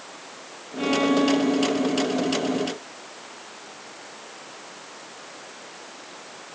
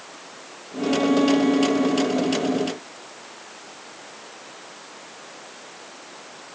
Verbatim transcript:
(no speech)